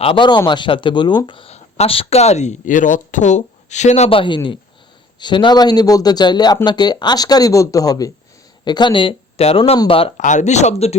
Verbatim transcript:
আবারও আমার সাথে বলুন, আশকারি এর অর্থ সেনাবাহিনী। সেনাবাহিনী বলতে চাইলে আপনাকে আশকারি বলতে হবে। এখানে তেরো নম্বর আরবি শব্দটি